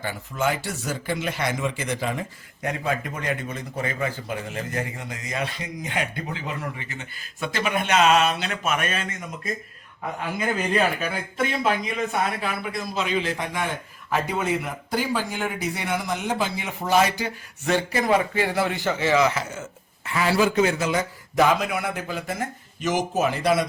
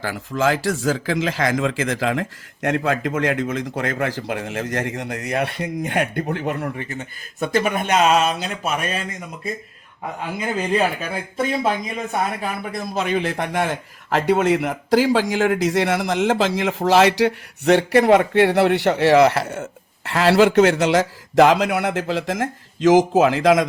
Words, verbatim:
ആണ്. ഫുള്ളായിട്ട് ജെർക്കനിൽ hand work ചെയ്തിട്ടാണ്. ഞാനിപ്പോൾ അടിപൊളി അടിപൊളി എന്ന് കുറേ പ്രാവശ്യം പറയുന്നില്ല, വിചാരിക്കുന്നുണ്ട് ഇയാൾ ഇങ്ങനെ അടിപൊളി പറഞ്ഞുകൊണ്ടിരിക്കുന്നത്. സത്യം പറഞ്ഞാൽ അങ്ങനെ പറയാൻ നമുക്ക് അങ്ങനെ വരികയാണ്. കാരണം ഇത്രയും ഭംഗിയുള്ള ഒരു സാധനം കാണുമ്പോഴേക്കും നമ്മൾ പറയൂലേ തന്നാലെ അടിപൊളി എന്ന്. അത്രയും ഭംഗിയുള്ള ഒരു ഡിസൈനാണ്, നല്ല ഭംഗിയുള്ള ഫുള്ളായിട്ട് ജെർക്കൻ വർക്ക് വരുന്ന ഒരു ഹാൻഡ് വർക്ക് വരുന്നുള്ള ദാമനുമാണ്, അതേപോലെ തന്നെ യോക്കുമാണ്. ഇതാണ്